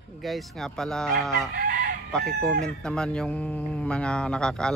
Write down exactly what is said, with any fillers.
Guys nga pala, paki-comment naman yung mga nakakaalam